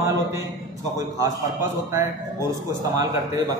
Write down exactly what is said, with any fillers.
इस्तेमाल होते हैं, उसका कोई खास पर्पस होता है और उसको इस्तेमाल करते हुए